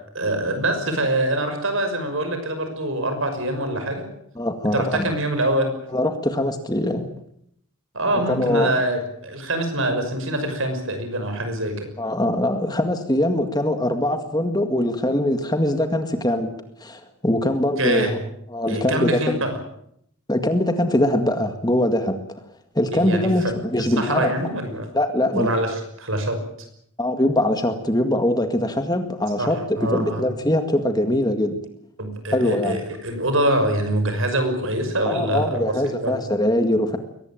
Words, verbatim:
آه، بس فانا رحتها بقى زي ما بقول لك كده برضو اربع ايام ولا حاجه. اه انت رحتها اه. كام يوم الاول؟ انا رحت خمس ايام. اه ممكن وكانوا أنا الخامس ما بس مشينا في الخامس تقريبا او حاجه زي كده. آه آه آه، خمس ايام، وكانوا اربعة في فندق، والخامس ده كان في كامب. وكان برضو اوكي. آه الكامب الكامب ده فين كان، بقى؟ الكامب ده كان في دهب بقى، جوه دهب. الكامب ده يعني مش في, في مش الصحراء بيتحرك. يعني ولا لا لا ولا مش على ش- على شط؟ اه بيبقى على شط، بيبقى اوضه كده خشب على شط، صح اه بيبقى بتنام اه. فيها، بتبقى جميله جدا. طب آه، حلوه يعني. آه، آه، الاوضه يعني مجهزه وكويسه اه اه ولا مجهزه، فيها بسيطه؟ سراير وفيها